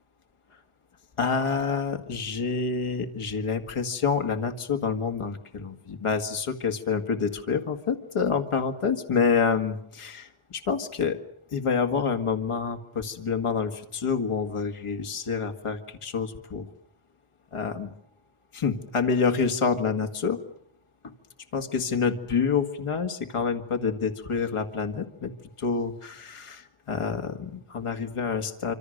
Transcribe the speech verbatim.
Ah, j'ai j'ai l'impression, la nature dans le monde dans lequel on vit, ben c'est sûr qu'elle se fait un peu détruire en fait, euh, en parenthèse, mais euh, je pense que il va y avoir un moment possiblement dans le futur où on va réussir à faire quelque chose pour euh, améliorer le sort de la nature. Je pense que c'est notre but au final, c'est quand même pas de détruire la planète, mais plutôt euh, en arriver à un stade